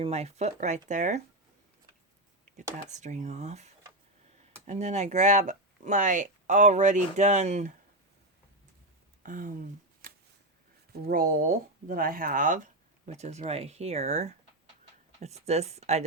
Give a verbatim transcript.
my foot right there. Get that string off. And then I grab my already done um, roll that I have, which is right here. It's this, I